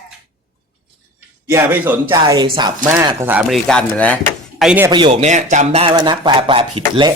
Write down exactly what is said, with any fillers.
อย่าไปสนใจศัพท์มากภาษาอเมริกันนะไอเนี่ยประโยคนี้จำได้ว่านักแปลแปลผิดเละ